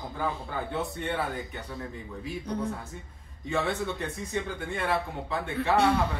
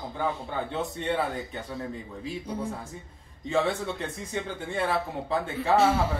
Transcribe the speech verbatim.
compraba, compraba. Yo sí era de que hacerme mi huevito, mm-hmm. cosas así. Y yo a veces lo que sí siempre tenía era como pan de caja.